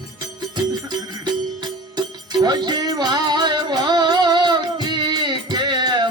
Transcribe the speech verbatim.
પછી ભાઈ